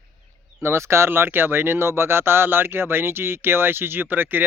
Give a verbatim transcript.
नमस्कार लाडक्या बहिणींनो, बघा आता लाडक्या बहिणीची के वाय सी ची प्रक्रिया